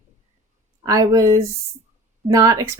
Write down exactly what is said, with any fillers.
I was not expecting